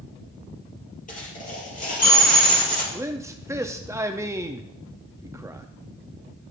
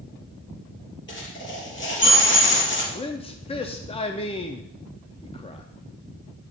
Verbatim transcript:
Clint's fist, I mean, he cried.